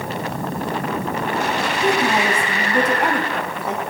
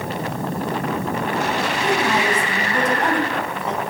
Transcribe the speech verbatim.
Two miles ahead, any